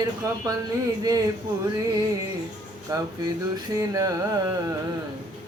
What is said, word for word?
কপাল নিজে পুরে কাউকে দোষী না